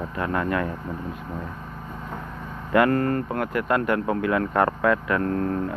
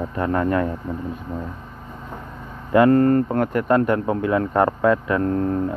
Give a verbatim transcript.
dananya ya teman-teman semua ya. Dan pengecatan dan pembelian karpet dan